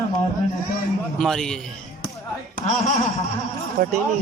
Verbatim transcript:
मारी है पटेली